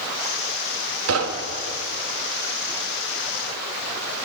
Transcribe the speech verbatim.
(no speech)